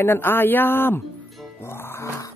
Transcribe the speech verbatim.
Mainan ayam. Wah.